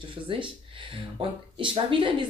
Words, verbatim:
für sich. Ja. Und ich war wieder in diesem